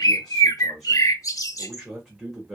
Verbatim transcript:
Yes, said Tarzan, but we shall have to do the best